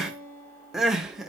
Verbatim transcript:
(no speech)